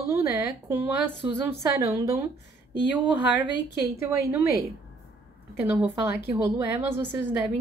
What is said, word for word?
né, com a Susan Sarandon e o Harvey Keitel aí no meio. Eu não vou falar que rolo é, mas vocês devem